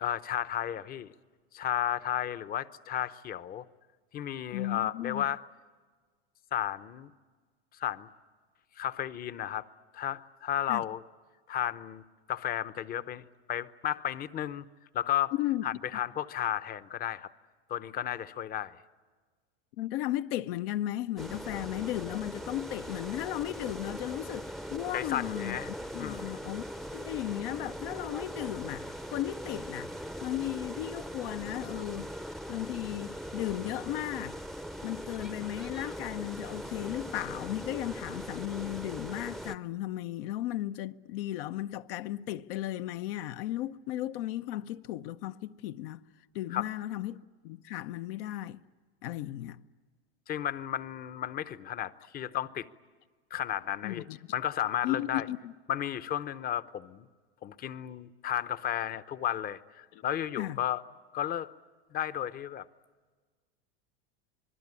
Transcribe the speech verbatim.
เอ่อชาไทยอ่ะพี่ชาไทยหรือว่าชาเขียวที่มีอืเอ่อเรียกว่ามสารสารคาเฟอีนนะครับถ้าถ้าเราค่ะทานกาแฟมันจะเยอะไปไปมากไปนิดนึงแล้วก็อืมหันไปทานพวกชาแทนก็ได้ครับตัวนี้ก็น่าจะช่วยได้มันก็ทำให้ติดเหมือนกันไหมเหมือนกาแฟไหมดื่มแล้วมันจะต้องติดเหมือนถ้าเราไม่ดื่มเราจะรู้สึกง่ใจวงสั่นแฮะอืมอ๋อถ้าอย่างเงี้ยแบบถ้าเราไม่ดื่มอ่ะคนที่ติดอ่ะบางทีพี่ก็กลัวนะเออบางทีดื่มเยอะมากมันเกินไปไหมร่างกายมันจะโอเคหรือเปล่าพี่ก็ยังถามสามีดื่มมากจังทำไมแล้วมันจะดีเหรอมันกลับกลายเป็นติดไปเลยไหมอ่ะไอ้รู้ไม่รู้ตรงนี้ความคิดถูกหรือความคิดผิดนะดื่มครับ มากแล้วทำให้ขาดมันไม่ได้อะไรอย่างเงี้ยจริงมันมันมันไม่ถึงขนาดที่จะต้องติดขนาดนั้นนะพี่มันก็สามารถอืเลิกได้มมันมีอยู่ช่วงหนึ่งเออผมผมกินทานกาแฟเนี่ยทุกวันเลยแล้วอยู่ๆก็ค่ะก็เลิกได้โดยที่แบบ